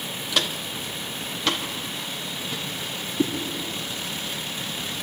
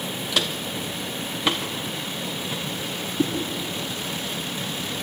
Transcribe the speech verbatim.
(no speech)